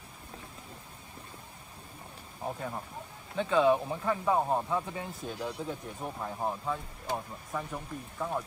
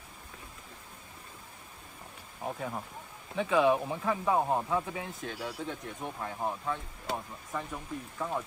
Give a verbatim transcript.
OK 哈，那个我们看到哈，他这边写的这个解说牌哈，他哦什么三兄弟刚好